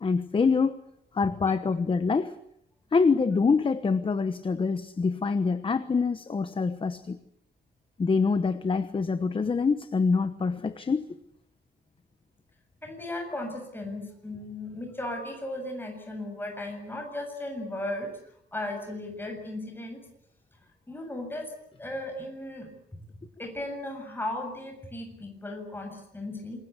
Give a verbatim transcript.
and failure are part of their life, and they don't let temporary struggles define their happiness or self esteem. They know that life is about resilience and not perfection. And they are consistent. Mm, maturity shows in action over time, not just in words or isolated incidents. You notice uh, in it in how they treat people consistently.